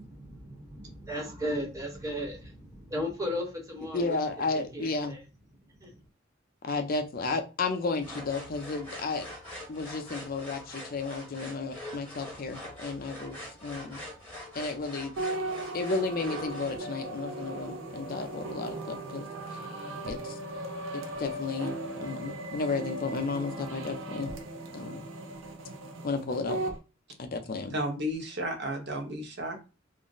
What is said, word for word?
That's good. That's good. Don't put off for tomorrow what Yeah, you what you I can't yeah, say. I definitely I I'm going to though because I was just thinking about it actually today when I was doing my my self care and I was um and it really it really made me think about it tonight when I was in the room and thought about a lot of stuff because it's it's definitely um, whenever I think about my mom and stuff I definitely um want to pull it out. I definitely am. Don't be shy. Uh, don't be shocked